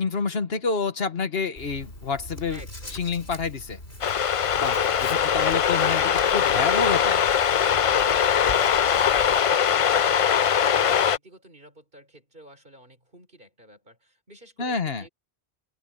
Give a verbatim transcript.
Information থেকে ও হচ্ছে আপনাকে এই WhatsApp এ ফিশিং লিংক পাঠায় দিছে। বাহ! এটা তো তাহলে তো মানে এটা খুব ভয়াবহ ব্যাপার। ব্যক্তিগত নিরাপত্তার ক্ষেত্রেও আসলে অনেক হুমকির একটা ব্যাপার। বিশেষ করে হ্যাঁ, হ্যাঁ। যে